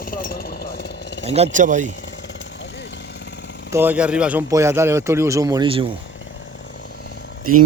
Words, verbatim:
Engancha para ahí. Todo aquí arriba son pollatales, estos olivos son buenísimos.